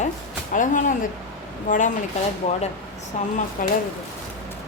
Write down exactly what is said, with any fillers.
அழகான அந்த வாடாமல்லி கலர் பார்டர், செம்ம கலர் இது.